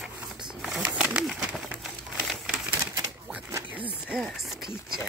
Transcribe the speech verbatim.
What is this, Peaches?